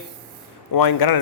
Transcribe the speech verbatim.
வாங்கிக்கிறேன்.